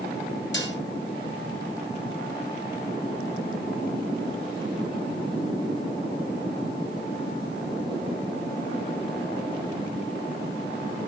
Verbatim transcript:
(no speech)